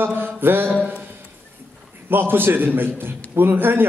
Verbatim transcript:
ve mahpus edilmekte. Bunun en